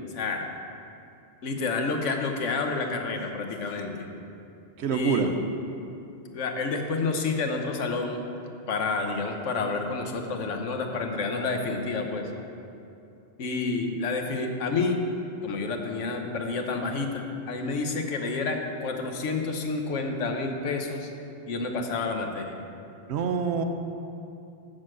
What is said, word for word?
O sea, literal lo que, lo que abre la carrera prácticamente. Qué locura. Y, o sea, él después nos cita en otro salón para, digamos, para hablar con nosotros de las notas, para entregarnos la definitiva, pues. Y la definitiva, a mí, como yo la tenía perdida tan bajita, a mí me dice que le diera cuatrocientos cincuenta mil pesos y yo me pasaba la materia. No.